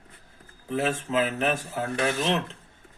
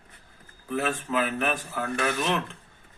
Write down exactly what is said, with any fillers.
plus minus under root